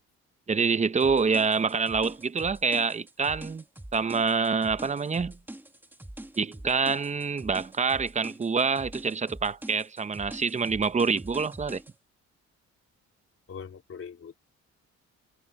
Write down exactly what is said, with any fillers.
Jadi di situ ya makanan laut gitulah kayak ikan sama apa namanya? Ikan bakar, ikan kuah itu jadi satu paket sama nasi cuma lima puluh ribu kalau nggak salah deh. Oh, lima puluh ribu.